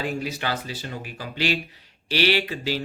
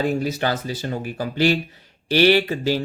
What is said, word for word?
English translation होगी complete. एक दिन